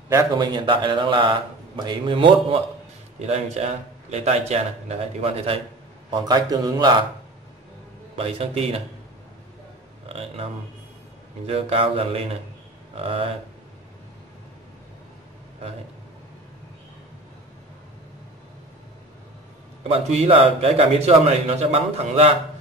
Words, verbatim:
Nét của mình hiện tại là đang là bảy mươi mốt đúng không ạ? Thì đây mình sẽ lấy tay chè này, đấy thì các bạn thể thấy khoảng cách tương ứng là bảy xăng ti mét này. Đấy, năm mình dơ cao dần lên này. Đấy. Đấy. Các bạn chú ý là cái cảm biến siêu âm này nó sẽ bắn thẳng ra